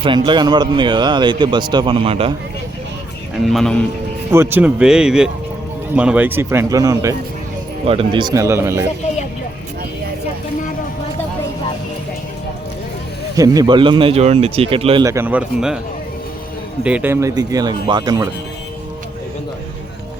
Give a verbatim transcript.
ఫ్రంట్లో కనబడుతుంది కదా, అదైతే బస్ స్టాప్ అనమాట. అండ్ మనం వచ్చిన వే ఇదే. మన బైక్స్ ఈ ఫ్రంట్లోనే ఉంటాయి, వాటిని తీసుకుని వెళ్ళాలి మెల్లగా. ఎన్ని బళ్ళు ఉన్నాయి చూడండి, చీకట్లో ఇలా కనబడుతుందా, డే టైంలో అయితే బాగా కనబడుతుంది.